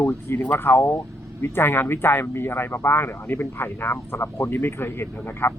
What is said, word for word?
ดูอีกทีนึงว่าเขาวิจัยงานวิจัยมันมีอะไรมาบ้างเดี๋ยวอันนี้เป็นไผ่น้ำสำหรับคนที่ไม่เคยเห็นนะครับ